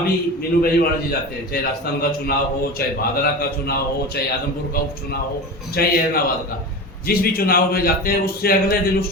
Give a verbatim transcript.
अभी मीनूभाई वाले जी जाते हैं, चाहे राजस्थान का चुनाव हो, चाहे भादरा का चुनाव हो, चाहे आजमपुर का उपचुनाव हो, चाहे ऐलनाबाद का, जिस भी चुनाव में जाते हैं उससे अगले दिन उस